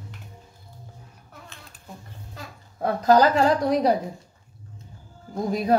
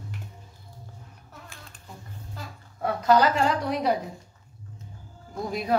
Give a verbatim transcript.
खा ला खा ला तू ही कर दे, वो भी खा।